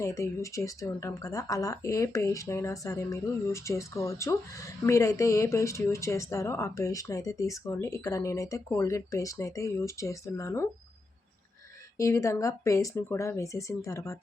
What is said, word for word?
అయితే యూజ్ చేస్తూ ఉంటాం కదా, అలా ఏ పేస్ట్ అయినా సరే మీరు యూజ్ చేసుకోవచ్చు. మీరైతే ఏ పేస్ట్ యూజ్ చేస్తారో ఆ పేస్ట్ని అయితే తీసుకోండి. ఇక్కడ నేనైతే కోల్గేట్ పేస్ట్ని అయితే యూజ్ చేస్తున్నాను. ఈ విధంగా పేస్ట్ని కూడా వేసేసిన తర్వాత